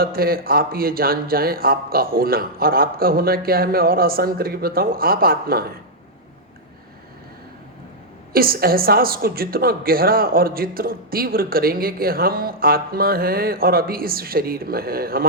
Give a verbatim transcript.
है आप ये जान जाएं आपका होना, और आपका होना क्या है मैं और आसान करके बताऊं, आप आत्मा है। इस एहसास को जितना गहरा और जितना तीव्र करेंगे कि हम आत्मा हैं और अभी इस शरीर में हैं, हम